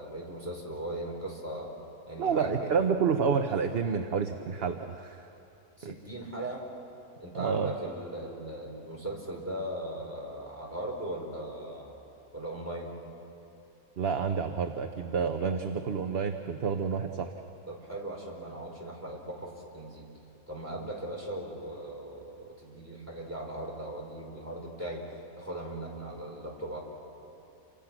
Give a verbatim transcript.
بقيت مسلسل وهو ايه القصة لا لا يعني. الكلام ده كله في اول حلقتين من حوالي ستين حلقة. ستين حلقة. انت عندك اه ال- ال- المسلسل ده على الأرض ولا ولا أونلاين؟ لا عندي على الهارد اكيد، ده اونلاين، هشوف ده كله اونلاين، كنت واخده من واحد صاحبي. طب حلو عشان ما نقعدش نحرق الطاقة في التنزيل. طب ما أقابلك يا باشا و- وتدي لي الحاجة دي على الهارد أو أدي الهارد بتاعي أخدها منك من على اللابتوب أبقى.